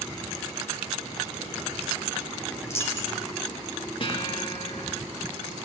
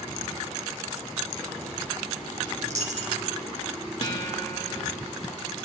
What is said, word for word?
(no speech)